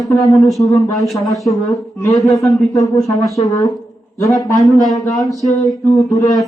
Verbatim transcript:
সুজন ভাই সমাজসেবক, মেহেদী হাসান বিকল্প সমাজসেবক, জনাব মাইনুল আলগার সে একটু দূরে